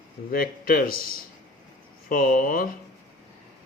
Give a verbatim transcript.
vectors for